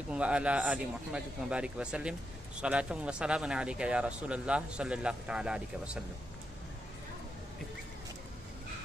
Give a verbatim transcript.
wa ala ali Muhammad wa barik wa sallim. Salatu wa salamun alayka ya Rasulullah sallallahu ta'ala alaihi wa sallam.